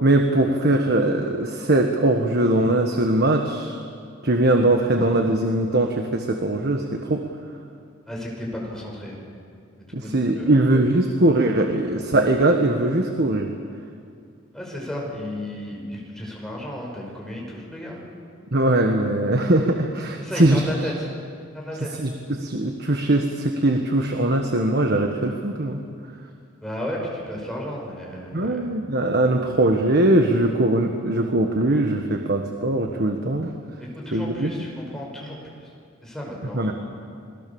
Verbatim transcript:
Mais pour faire euh, sept hors-jeux dans un seul match, tu viens d'entrer dans la deuxième mi-temps, tu fais sept hors-jeux, c'est trop. Ah, c'est que t'es pas concentré. C'est tout C'est, possible. il veut juste courir. Ça égale, il veut juste courir. Ah, c'est ça. Il, il touchait son argent. Hein. T'as vu combien il touche, le gars? Ouais, mais C'est ça, il si sort de la tête. Il sort de la tête. si si je touchais ce qu'il touche en un seul mois, j'arrêterais le foot, moi. Bah ouais, puis tu places l'argent. Mais, ouais. Ouais, un un projet, je cours, je cours plus, je fais pas de sport tout le temps. Il faut toujours plus, tu comprends, toujours plus. C'est ça maintenant. Ouais.